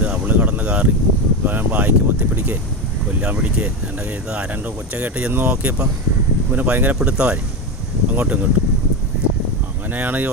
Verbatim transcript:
അവൾ കടന്ന് കാറി വായിക്ക് പൊത്തി പിടിക്കേ കൊല്ലാൻ പിടിക്കേ എൻ്റെ കയ്യിൽ ആരാണ്ട് ഒച്ച കേട്ട് ചെന്ന് നോക്കിയപ്പം ഇവന് ഭയങ്കര പിടുത്തമായി അങ്ങോട്ടും ഇങ്ങോട്ടും. അങ്ങനെയാണ് ഈ